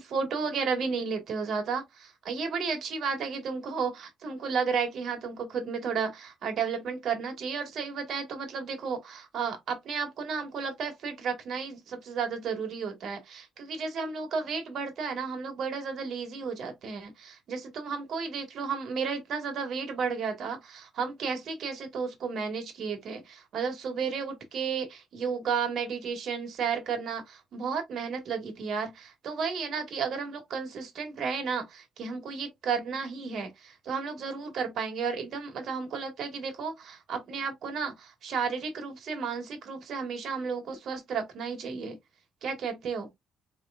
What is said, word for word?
Photo वगैरह भी नहीं लेते हो ज़्यादा। अ, ये बड़ी अच्छी बात है कि तुमको तुमको लग रहा है कि हाँ, तुमको खुद में थोड़ा अ, डेवलपमेंट करना चाहिए और सही बताएँ तो मतलब देखो अ, अपने आप को ना हमको लगता है फिट रखना ही सबसे ज़्यादा ज़रूरी होता है। क्योंकि जैसे हम लोगों का वेट बढ़ता है ना, हम लोग बड़े ज़्यादा लेज़ी हो जाते हैं। जैसे तुम हमको ही देख लो, हम मेरा इतना ज़्यादा वेट बढ़ गया था, हम कैसे-कैसे तो उसको मैनेज किए थे। मतलब सवेरे उठ के योगा, मेडिटेशन, सैर करना, बहुत मेहनत लगी थी यार। तो वही है ना कि अगर हम लोग कंसिस्टेंट रहे ना कि हमको ये करना ही है, तो हम लोग ज़रूर कर पाएँगे और एकदम मतलब हमको लगता है कि देखो अपने आप को ना शारीरिक रूप से, मानसिक रूप से हमेशा हम लोगों को स्वस्थ रखना ही चाहिए। क्या कहते हो?